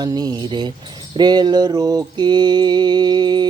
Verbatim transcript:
રે રેલ રોકી